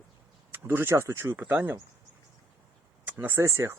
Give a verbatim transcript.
Дуже часто чую питання на сесіях